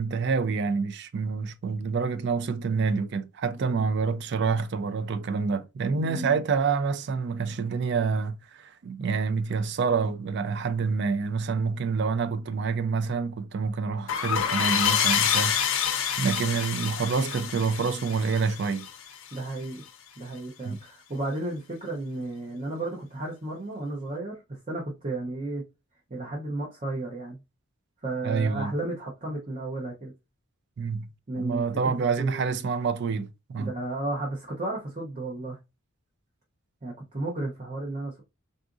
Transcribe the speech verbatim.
كنت هاوي يعني، مش مش كنت لدرجة إن أنا وصلت النادي وكده، حتى ما جربتش أروح اختبارات والكلام ده، لأن ساعتها بقى مثلا ما كانش الدنيا يعني متيسرة إلى حد ما. يعني مثلا ممكن لو أنا كنت مهاجم مثلا كنت ممكن أروح أختبر في نادي مثلا بتاع. لكن الحراس كانت بتبقى فرصهم قليلة شوية. ده حقيقي، ده حقيقي فعلا. وبعدين الفكرة إن إن أنا برضو كنت حارس مرمى وأنا صغير، بس أنا كنت يعني إيه، إلى حد ما قصير يعني، أيوه. فأحلامي اتحطمت من أولها كده. مم. من هما طبعا فكرة بيبقوا عايزين الطول. حارس مرمى طويل ده اه. اه بس كنت بعرف أصد والله، يعني كنت مجرم في حوار إن أنا أصد.